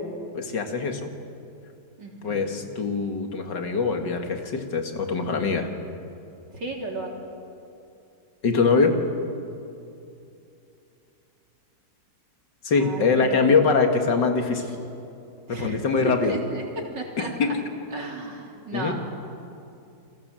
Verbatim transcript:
pues si haces eso, pues tu, tu mejor amigo va a olvidar que existes, o tu mejor amiga. Sí, yo lo hago. ¿Y tu novio? Sí, Ay, eh, la cambio para que sea más difícil. Respondiste muy rápido. Ujú. No,